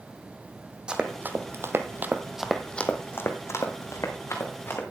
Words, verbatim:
(no speech)